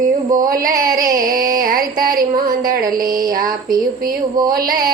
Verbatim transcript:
પીયું બોલે રે હરી તારી મોંદળ લે આ પીયું પીયું બોલે